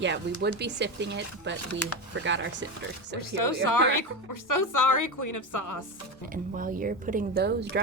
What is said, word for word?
Yeah, we would be sifting it, but we forgot our sifter. So We're so we sorry. We're so sorry, Queen of Sauce. And while you're putting those dry